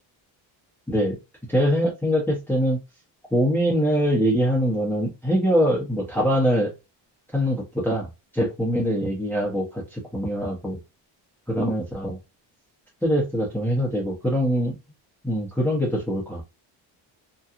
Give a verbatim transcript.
네, 제가 생각, 생각했을 때는 고민을 얘기하는 거는 해결, 뭐 답안을 찾는 것보다 제 고민을 얘기하고 같이 공유하고 그러면서 스트레스가 좀 해소되고 그런, 음, 그런 게 더 좋을 것 같아요.